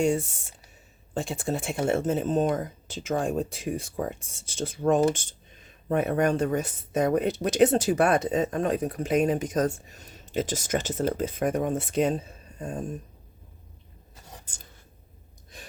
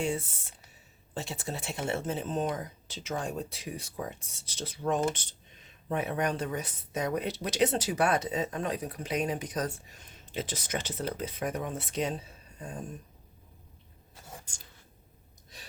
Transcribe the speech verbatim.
is like it's going to take a little minute more to dry with two squirts. It's just rolled right around the wrist there, which, which isn't too bad. It, I'm not even complaining because it just stretches a little bit further on the skin. Um,